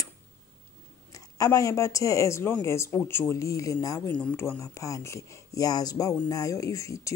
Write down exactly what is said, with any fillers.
Abanye bathe as long as ujolile nawe nomuntu wangaphandle yazi ba unayo ivideo